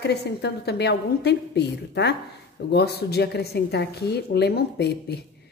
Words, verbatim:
acrescentando também algum tempero, tá? Eu gosto de acrescentar aqui o lemon pepper.